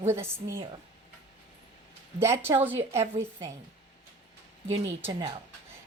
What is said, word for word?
with a sneer. That tells you everything you need to know.